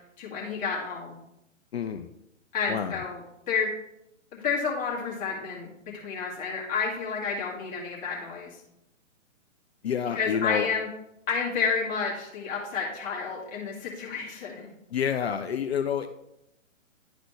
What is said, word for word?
to when he got home. Mm. And wow. so there, there's a lot of resentment between us, and I feel like I don't need any of that noise. Yeah, because you know, I am I am very much the upset child in this situation. Yeah, you know,